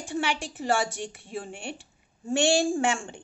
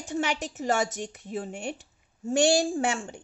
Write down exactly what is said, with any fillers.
Arithmetic Logic Unit, Main Memory.